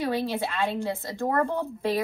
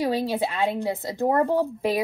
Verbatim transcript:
Doing is adding this adorable bear